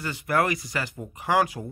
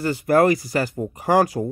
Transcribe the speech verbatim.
This very successful console